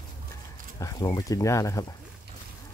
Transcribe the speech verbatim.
ลงไปกินหญ้านะครับ